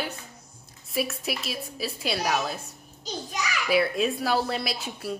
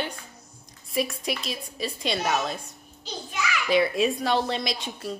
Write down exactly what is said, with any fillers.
Six tickets is ten dollars. There is no limit. You can